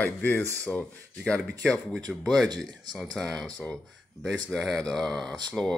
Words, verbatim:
like this, so you got to be careful with your budget sometimes. So basically I had to uh, slow